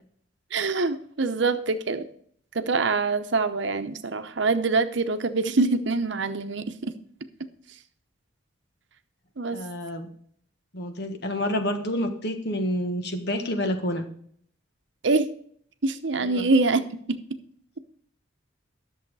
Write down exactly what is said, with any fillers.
بالظبط كده. كانت وقعة صعبة يعني بصراحة، لغاية دلوقتي ركبي الاتنين معلمين. بس. آه، المواضيع دي انا مره برضو نطيت من شباك لبلكونه. ايه؟ يعني ايه يعني؟